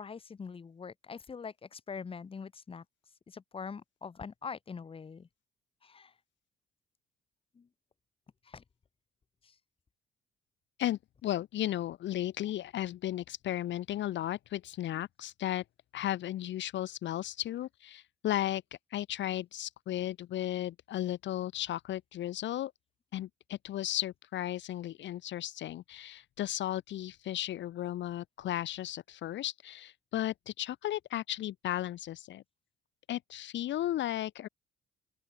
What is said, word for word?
surprisingly work. I feel like experimenting with snacks is a form of an art in a way. And well, you know, lately I've been experimenting a lot with snacks that have unusual smells too. Like I tried squid with a little chocolate drizzle, and it was surprisingly interesting. The salty, fishy aroma clashes at first, but the chocolate actually balances it. It feel like